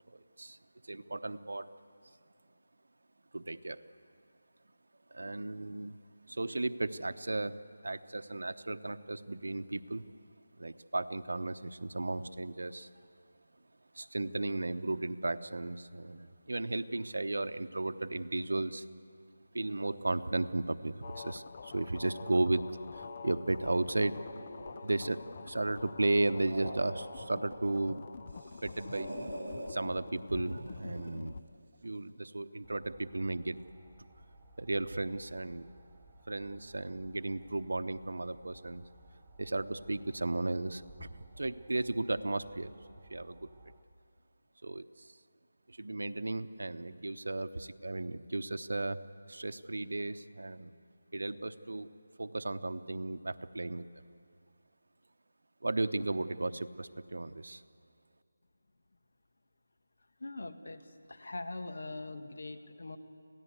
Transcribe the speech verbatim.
So it's it's an important part to take care. And socially, pets acts, a, acts as a natural connectors between people, like sparking conversations among strangers, strengthening neighborhood interactions, uh, even helping shy or introverted individuals feel more confident in public places. So if you just go with your pet outside, they sta- started to play and they just uh, started to petted by some other people, and you the so introverted people may get real friends and friends and getting true bonding from other persons. They start to speak with someone else, so it creates a good atmosphere if you have a good pet. So it's we should be maintaining, and it gives a physical. I mean, it gives us a stress-free days, and it helps us to focus on something after playing with them. What do you think about it? What's your perspective on this? Yeah, pets have a great amount